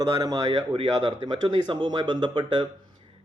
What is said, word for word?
പ്രധാനമായ ഒരു യാഥാർത്ഥ്യം. മറ്റൊന്ന്, ഈ സംഭവവുമായി ബന്ധപ്പെട്ട്